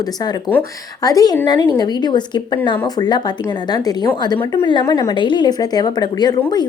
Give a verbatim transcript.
புதுசாக இருக்கும். அது என்னன்னு நீங்கள் வீடியோவை ஸ்கிப் பண்ணாமல் ஃபுல்லாக பார்த்தீங்கன்னா தான் தெரியும். அது மட்டும் இல்லாமல் நம்ம டெய்லி லைஃப்பில் தேவைப்படக்கூடிய ரொம்ப